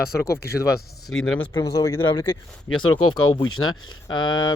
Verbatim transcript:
сороковки Жі два з циліндрами з примусовою гідравлікою. Є сороковка обична.